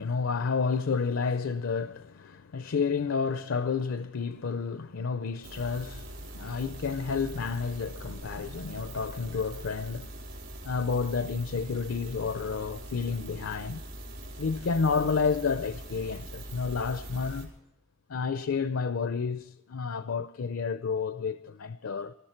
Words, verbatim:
You know, I have also realized that sharing our struggles with people, you know, we stress, uh, it can help manage that comparison. You know, talking to a friend about that insecurities or uh, feeling behind, it can normalize that experiences. You know, last month I shared my worries uh, about career growth with a mentor,